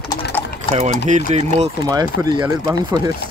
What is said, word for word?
Det kræver en hel del mod for mig, fordi jeg er lidt bange for hest.